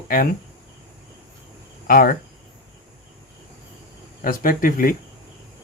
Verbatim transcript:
and are respectively